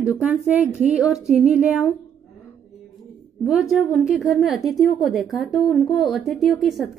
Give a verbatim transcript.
दुकान से घी और चीनी ले आऊं। वो जब उनके घर में अतिथियों को देखा तो उनको अतिथियों की सत्कार